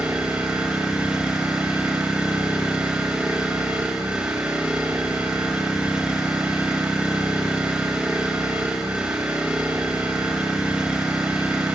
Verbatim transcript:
(no speech)